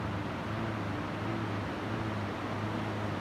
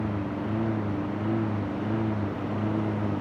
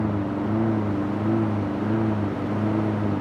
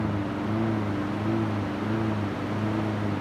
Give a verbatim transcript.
(no speech)